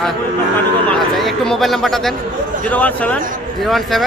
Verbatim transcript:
আচ্ছা, একটু মোবাইল নাম্বারটা দেন। Zero one seven zero one seven